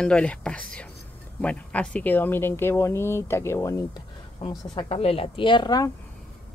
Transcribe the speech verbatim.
el espacio. Bueno, así quedó, miren qué bonita, qué bonita. Vamos a sacarle la tierra.